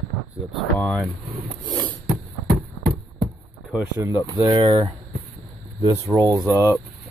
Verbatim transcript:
Zips fine. Cushioned up there. This rolls up.